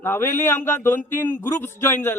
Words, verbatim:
नावेली आमकां दोन तीन ग्रुप्स जॉईन जाले